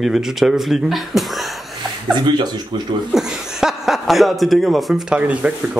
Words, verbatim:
die Windschutzscheibe fliegen. Sieht wirklich aus wie ein Sprühstuhl. Anna hat die Dinge mal fünf Tage nicht wegbekommen.